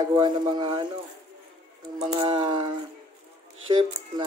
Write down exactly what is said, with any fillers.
Nagawa ng mga ano, ng mga shape na